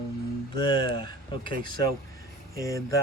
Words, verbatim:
There. Okay, so and that